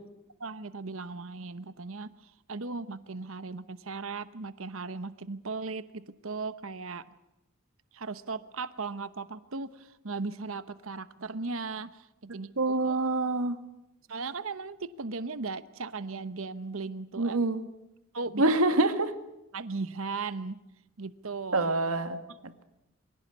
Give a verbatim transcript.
Wah, kita bilang main. Katanya, aduh makin hari makin seret, makin hari makin pelit gitu tuh. Kayak harus top up. Kalau nggak top up tuh nggak bisa dapat karakternya. Gitu-gitu. Betul. Soalnya kan emang tipe gamenya gacha kan ya, gambling tuh. Em, Mm-mm. tuh bikin tagihan gitu. Betul.